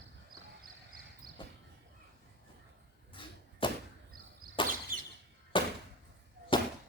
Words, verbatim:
(no speech)